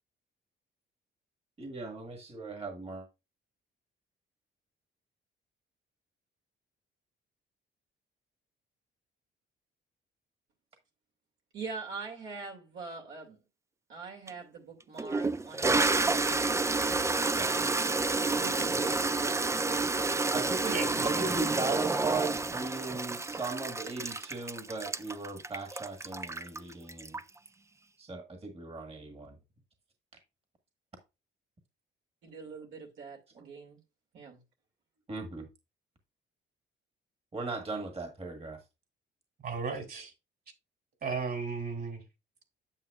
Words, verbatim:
Yeah, let me see what I have marked. Yeah, I have, uh, um, I have the bookmark on. I think we reading some of eighty-two, but we were backtracking and rereading, and so I think we were on eighty-one. You did a little bit of that again, yeah. Mm-hmm. We're not done with that paragraph. All right. Um,